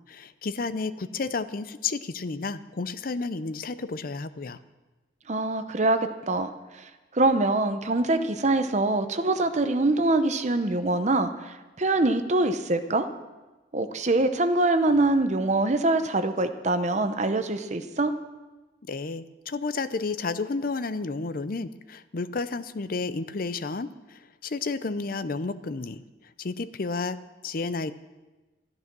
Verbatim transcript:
기사 내 구체적인 수치 기준이나 공식 설명이 있는지 살펴보셔야 하고요. 아, 그래야겠다. 그러면 경제 기사에서 초보자들이 혼동하기 쉬운 용어나 표현이 또 있을까? 혹시 참고할 만한 용어 해설 자료가 있다면 알려줄 수 있어? 네, 초보자들이 자주 혼동하는 용어로는 물가상승률의 인플레이션, 실질금리와 명목금리, 지디피와 지엔아이